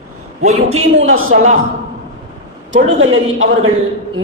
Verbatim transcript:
வயுகீமூன ஸலாஹ், தொழுகையை அவர்கள்